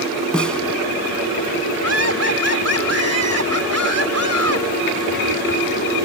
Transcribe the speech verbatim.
(no speech)